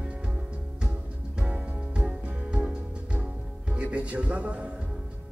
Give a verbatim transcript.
You bet your lover